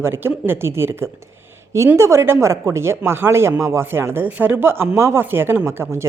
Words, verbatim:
வரைக்கும் இந்த திதி இருக்குது. இந்த வருடம் வரக்கூடிய மகாலய அமாவாசையானது சர்வ அமாவாசையாக நமக்கு அமைஞ்சிருக்கு.